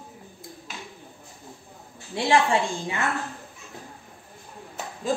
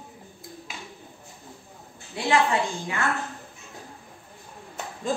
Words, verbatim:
Nella farina